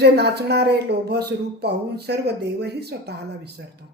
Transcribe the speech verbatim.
जे नाचणारे लोभस्वरूप पाहून सर्व देवही स्वतःला विसरतात.